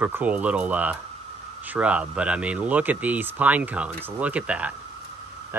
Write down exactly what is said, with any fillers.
super cool little uh, shrub. But I mean, look at these pine cones. Look at that.